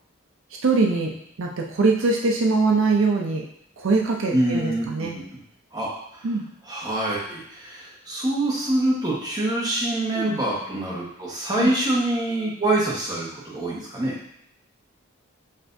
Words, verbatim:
一人になって孤立してしまわないように、声かけっうていうんですかね。ん。あ、うん。はい。そうすると、中心メンバーとなると、最初にご挨拶されることが多いんですかね？